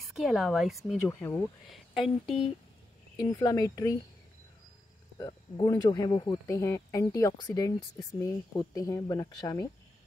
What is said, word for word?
इसके अलावा इसमें जो है वो एंटी इन्फ्लामेटरी गुण जो हैं वो होते हैं, एंटीऑक्सीडेंट्स इसमें होते हैं बनक्शा में।